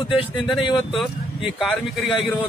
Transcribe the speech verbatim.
ಉದ್ದೇಶದಿಂದನೇ ಇವತ್ತು ಈ ಕಾರ್ಮಿಕರಿಗಾಗಿರ್ಬೋದು